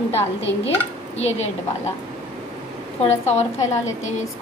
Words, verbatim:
डाल देंगे ये रेड वाला, थोड़ा सा और फैला लेते हैं इसको।